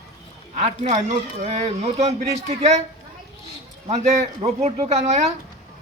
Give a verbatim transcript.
আট নয় নতুন ব্রিজ থেকে মানে রোপুর দোকান হয়ে